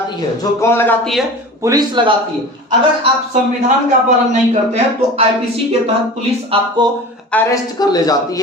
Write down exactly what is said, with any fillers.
है, जो कौन लगाती है, पुलिस लगाती है। अगर आप संविधान का पालन नहीं करते हैं तो आईपीसी के तहत पुलिस आपको अरेस्ट कर ले जाती है।